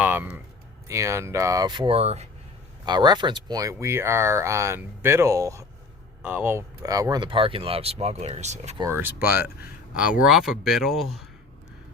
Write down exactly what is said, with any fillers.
Um, and uh, for a reference point, we are on Biddle. Uh, well, uh, we're in the parking lot of Smugglers, of course, but uh, we're off of Biddle.